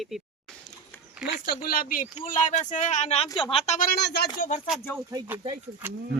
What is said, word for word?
મસ્ત ગુલાબી ફૂલ આવે છે અને આમ જો વાતાવરણ જ આજ જો વરસાદ જેવું થઈ ગયું જઈશું